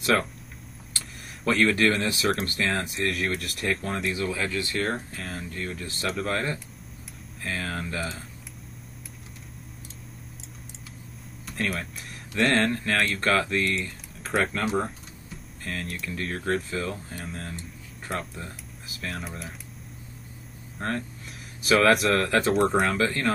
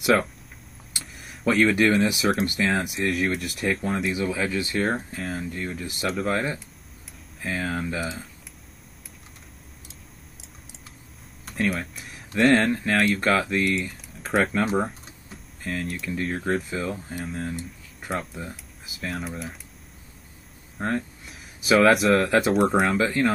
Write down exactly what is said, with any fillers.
So what you would do in this circumstance is you would just take one of these little edges here and you would just subdivide it. And uh, anyway, then now you've got the correct number, and you can do your grid fill and then drop the span over there. All right, so that's a that's a workaround, but you know.